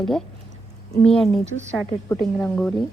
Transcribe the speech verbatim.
Me and Niju started putting rangoli.